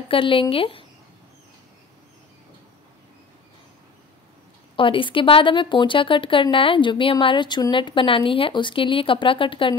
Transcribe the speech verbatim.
कर लेंगे और इसके बाद हमें पोंचा कट करना है। जो भी हमारा चुन्नट बनानी है उसके लिए कपड़ा कट करना